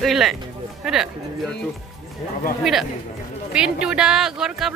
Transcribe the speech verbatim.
Relax. Ada? Tidak. Pintu dah gor